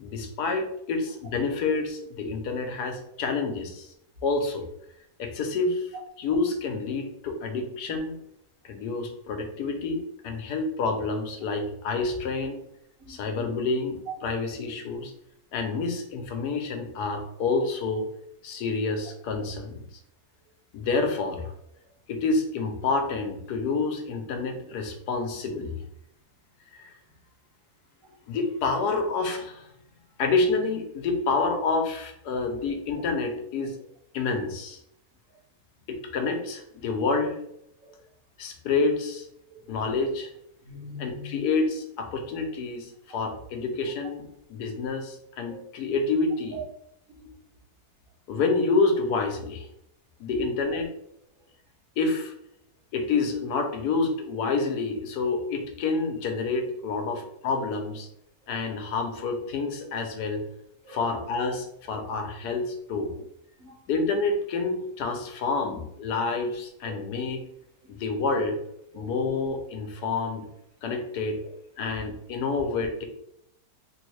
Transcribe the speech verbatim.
Despite its benefits, the internet has challenges also. Excessive use can lead to addiction, reduced productivity, and health problems like eye strain, cyberbullying, privacy issues, and misinformation are also serious concerns. Therefore, it is important to use internet responsibly. The power of Additionally, the power of uh, the internet is immense. It connects the world, spreads knowledge, and creates opportunities for education, business, and creativity. When used wisely, the internet, if it is not used wisely, so it can generate a lot of problems and harmful things as well for us, for our health too. The internet can transform lives and make the world more informed, connected, and innovative.